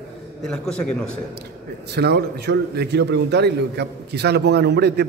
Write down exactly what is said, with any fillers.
de las cosas que no sé. Senador, yo le quiero preguntar, y lo, quizás lo ponga en un brete,